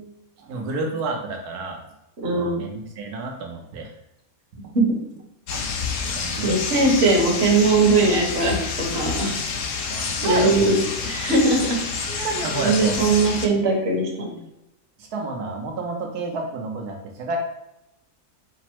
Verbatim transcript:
でもグループワークだから、うん、めんどくせえなと思って。先生も専門分野やからとか、そんな選択にしたの。しかもな、もともと経営学部の子じゃなくて社会